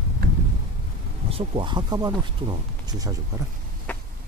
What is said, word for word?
あそこは墓場の人の駐車場かな。